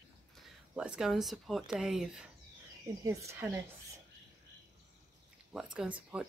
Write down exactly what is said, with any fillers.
Let's go and support Dave in his tennis. Let's go and support